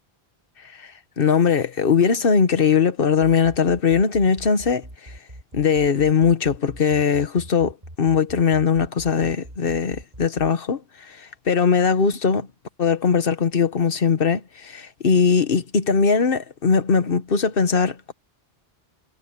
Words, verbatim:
No, hombre, hubiera estado increíble poder dormir en la tarde, pero yo no he tenido chance de, de mucho, porque justo voy terminando una cosa de, de, de trabajo, pero me da gusto poder conversar contigo como siempre. Y, y, y también me, me puse a pensar